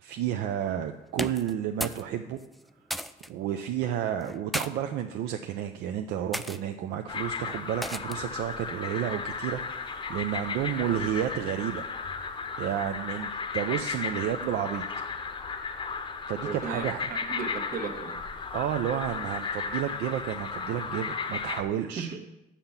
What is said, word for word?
فيها كل ما تحبه، وفيها وتاخد بالك من فلوسك هناك. يعني انت لو رحت هناك ومعاك فلوس تاخد بالك من فلوسك سواء كانت قليله او كتيره، لان عندهم ملهيات غريبه. يعني انت بص ملهيات بالعبيط. فدي كانت حاجه اه اللي هو هن- هنفضي لك جيبك، انا هنفضي لك جيبك ما تحاولش.